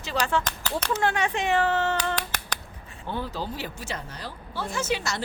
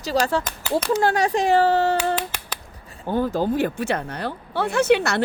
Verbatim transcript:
찍고 와서 오픈런 하세요. 어, 너무 예쁘지 않아요? 네. 어, 사실 나는